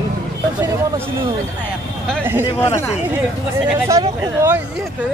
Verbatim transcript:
Sini mo na sino? Sini mo na sino? Saan ako mo?